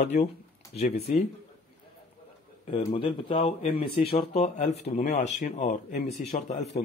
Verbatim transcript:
راديو جي في سي، الموديل بتاعه ام سي شرطه ألف وثمانمائة وعشرين ار، ام سي شرطه ألف